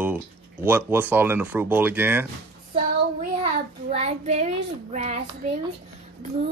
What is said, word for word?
What what's all in the fruit bowl again? So we have blackberries, raspberries, blue